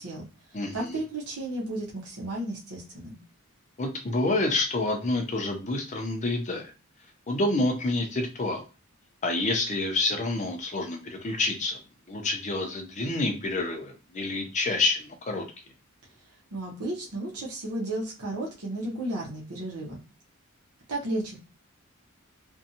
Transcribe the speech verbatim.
дел. Там Мгм. переключение будет максимально естественным. Вот бывает, что одно и то же быстро надоедает. Удобно вот менять ритуал. А если все равно вот сложно переключиться, лучше делать длинные перерывы или чаще, но короткие? Но обычно лучше всего делать короткие, но регулярные перерывы. Так легче